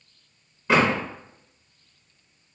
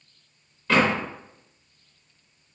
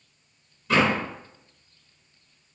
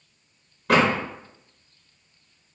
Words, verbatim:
(no speech)